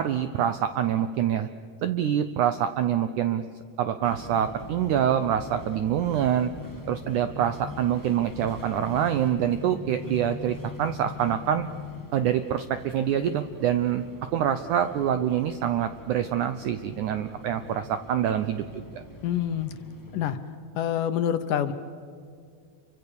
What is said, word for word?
hari, perasaan yang mungkin ya sedih, perasaan yang mungkin apa, merasa tertinggal, merasa kebingungan, terus ada perasaan mungkin mengecewakan orang lain dan itu kayak dia ceritakan seakan-akan, eee, dari perspektifnya dia gitu dan aku merasa lagunya ini sangat beresonansi sih dengan apa yang aku rasakan dalam hidup juga. Mmm, nah, eee, menurut kamu